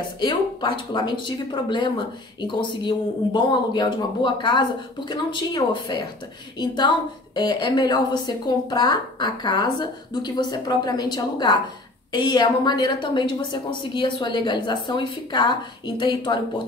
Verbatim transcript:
Eu, particularmente, tive problema em conseguir um, um bom aluguel de uma boa casa porque não tinha oferta. Então, é, é melhor você comprar a casa do que você propriamente alugar. E é uma maneira também de você conseguir a sua legalização e ficar em território português